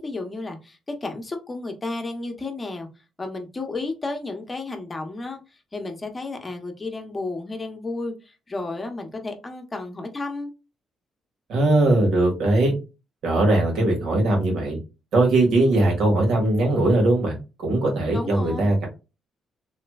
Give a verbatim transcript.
Ví dụ như là cái cảm xúc của người ta đang như thế nào và mình chú ý tới những cái hành động đó thì mình sẽ thấy là, à, người kia đang buồn hay đang vui, rồi á mình có thể ân cần hỏi thăm. Ờ, được đấy. Rõ ràng là cái việc hỏi thăm như vậy, đôi khi chỉ vài câu hỏi thăm ngắn ngủi thôi, đúng hông bạn? Cũng có thể Đúng cho người rồi. ta cảm